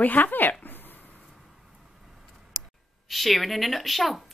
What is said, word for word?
we have it. Shearing in a nutshell.